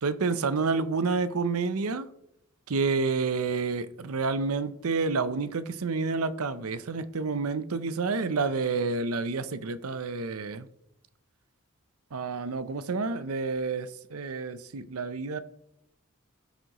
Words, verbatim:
Estoy pensando en alguna de comedia que realmente la única que se me viene a la cabeza en este momento quizás es la de La vida secreta de... Ah, no, ¿cómo se llama? De, eh, sí, la vida...